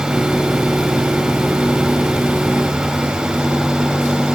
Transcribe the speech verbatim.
(no speech)